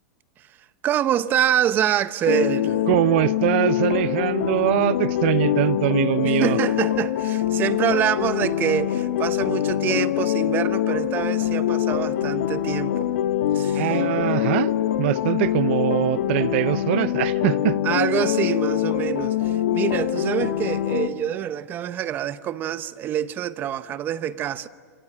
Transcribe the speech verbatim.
¿Cómo estás, Axel? ¿Cómo estás, Alejandro? Ah, te extrañé tanto, amigo mío. Siempre hablamos de que pasa mucho tiempo sin vernos, pero esta vez sí ha pasado bastante tiempo. Ajá, bastante como treinta y dos horas. Algo así, más o menos. Mira, tú sabes que eh, yo de verdad cada vez agradezco más el hecho de trabajar desde casa.